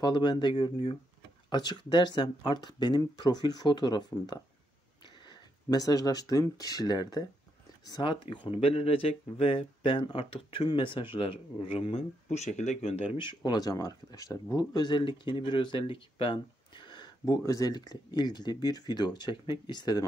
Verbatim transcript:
kapalı bende görünüyor. Açık dersem artık benim profil fotoğrafımda mesajlaştığım kişilerde saat ikonu belirecek ve ben artık tüm mesajlarımı bu şekilde göndermiş olacağım arkadaşlar. Bu özellik yeni bir özellik. Ben bu özellikle ilgili bir video çekmek istedim.